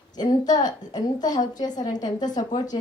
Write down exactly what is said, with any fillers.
ఎంత ఎంత హెల్ప్ చేశారంటే, ఎంత సపోర్ట్ చేశారు.